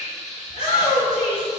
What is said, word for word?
Oh, jeez.